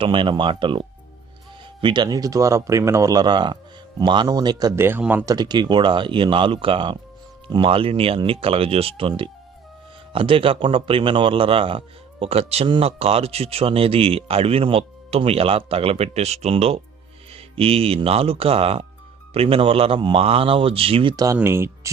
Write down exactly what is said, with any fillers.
శ్రేష్టమైన మాటలు. వీటన్నిటి ద్వారా ప్రియమైన వాళ్ళరా మానవుని యొక్క దేహం అంతటికీ కూడా ఈ నాలుక మాలిన్యాన్ని కలగజేస్తుంది. అంతేకాకుండా ప్రియమైన వాళ్ళరా ఒక చిన్న కారు చిచ్చు అనేది అడవిని మొత్తం ఎలా తగలపెట్టేస్తుందో ఈ నాలుక ప్రియమైన వాళ్ళరా మానవ జీవితాన్ని